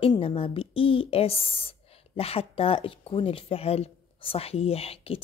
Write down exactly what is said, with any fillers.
إنما بإي إس لحتى تكون الفعل صحيح كتير.